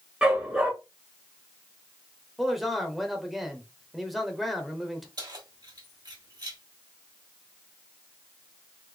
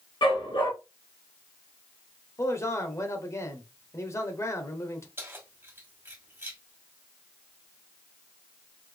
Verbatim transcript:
Fuller's arm went up again, and he was on the ground removing...